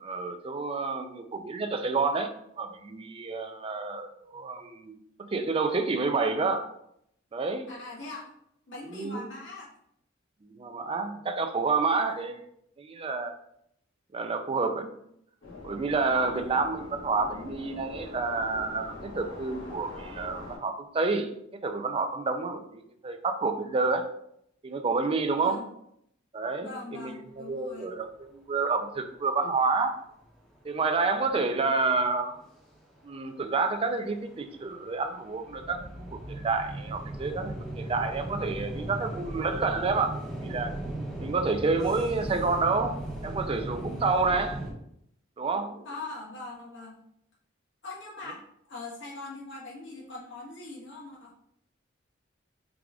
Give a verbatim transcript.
ở chỗ phổ biến nhất ở Sài Gòn đấy, mà bởi vì là xuất hiện từ đầu thế kỷ mười bảy cơ. Đấy. À thế ạ? Bánh mì Hòa Mã. Hòa Mã, chắc là phố Hòa Mã để nghĩ là là là phù hợp đấy. Bởi vì là Việt Nam mình văn hóa bánh mì này là, là kết hợp từ của văn hóa phương Tây kết hợp với văn hóa phương Đông, bởi vì cái thời Pháp thuộc đến giờ ấy thì mới có bánh mì đúng không? Đấy, vâng, thì vâng, mình vừa, vừa ẩm thực vừa văn hóa. Thì ngoài ra em có thể là um, thực ra thì các cái di tích lịch sử rồi ăn uống rồi các cái khu vực hiện đại hoặc là chơi các cái vùng hiện đại thì em có thể đi các cái vùng lân cận đấy ạ. Vì là mình có thể chơi mỗi Sài Gòn đâu, em có thể xuống Vũng Tàu này, đúng không? À, vâng vâng. Ờ, nhưng mà ở Sài Gòn thì ngoài bánh mì thì còn món gì nữa không ạ?